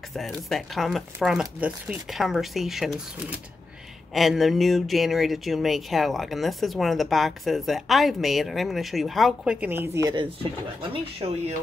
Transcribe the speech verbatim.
boxes that come from the Sweet Conversation Suite and the new January to June May catalog. And this is one of the boxes that I've made, and I'm going to show you how quick and easy it is to do it. Let me show you